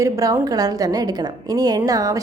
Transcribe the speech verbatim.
ഒരു ബ്രൗൺ കളറിൽ തന്നെ എടുക്കണം. ഇനി എണ്ണ ആവശ്യം